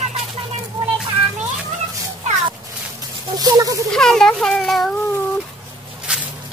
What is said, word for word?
Hello, hello.